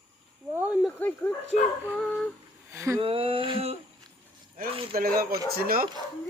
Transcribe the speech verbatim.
Wow, nakakutsi pa. Wow. Alam mo talaga kutsi, no?